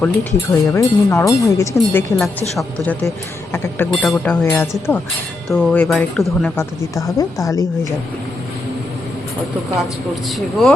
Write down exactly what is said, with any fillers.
করলেই ঠিক হয়ে যাবে। এমনি নরম হয়ে গেছে কিন্তু দেখে লাগছে শক্ত, যাতে এক একটা গোটা গোটা হয়ে আছে। তো তো এবার একটু ধনে পাতা দিতে হবে, তাহলেই হয়ে যাবে। কত কাজ করছে গো।